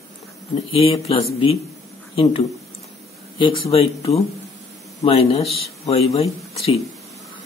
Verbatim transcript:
a plus b into x by two minus y by three.